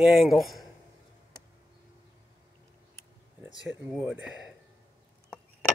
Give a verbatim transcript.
the angle, and it's hitting wood.